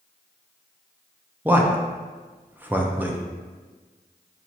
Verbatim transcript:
What? Flatly.